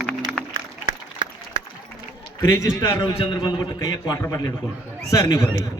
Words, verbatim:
Crazy star Ravichandra ಬಂದ್ಬಿಟ್ಟು ಕೈಯ quarter bottle ಹಿಡ್ಕೊಂಡು ಸರ್ ನೀವು ಬರ್ಬೇಕು.